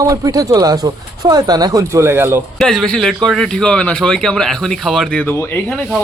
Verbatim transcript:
আমার পিঠে চলে আসো। শয়তান এখন চলে গেল। গাইস বেশি লেট করাটা ঠিক হবে না, সবাইকে আমরা এখনই খাবার দিয়ে দেবো। এইখানে খাবার